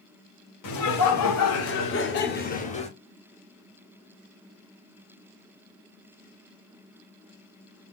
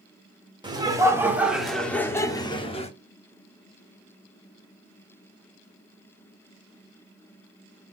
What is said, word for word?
(no speech)